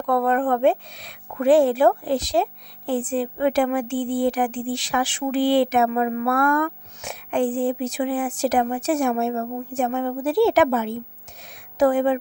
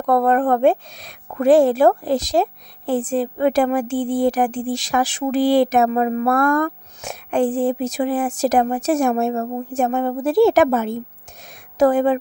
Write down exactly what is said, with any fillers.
Cover হবে ঘুরে এলো এসে এই যে এটা আমার দিদি, এটা দিদির শাশুড়ি, এটা আমার মা, এই যে পিছনে আসছে এটা আমার হচ্ছে জামাইবাবু, জামাইবাবুদেরই এটা বাড়ি। তো এবার